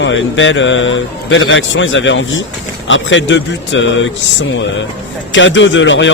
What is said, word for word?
Une belle, euh, belle réaction, ils avaient envie. Après deux buts euh, qui sont euh, cadeaux de Lorient.